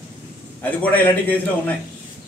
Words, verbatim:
అది కూడా ఇలాంటి కేసులో ఉన్నాయి.